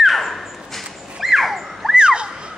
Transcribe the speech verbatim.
(no speech)